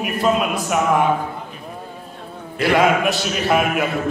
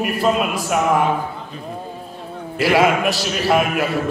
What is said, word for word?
فمن سعى إلى نشرها يخرج